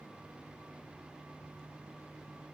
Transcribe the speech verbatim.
(no speech)